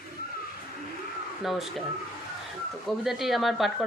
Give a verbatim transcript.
নমস্কার। তো কবিতাটি আমার পাঠ